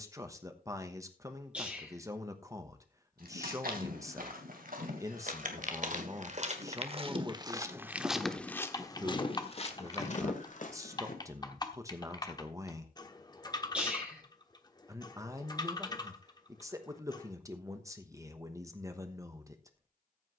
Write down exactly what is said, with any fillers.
trust that by his coming back of his own accord and showing himself innocent before them all, someone would be his companions who, November had stopped him and put him out of the way. And I never have, except with looking at him once a year when he's never knowed it.